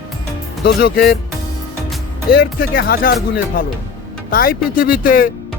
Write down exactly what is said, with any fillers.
দোজখের এর থেকে হাজার গুণে ভালো। তাই পৃথিবীতে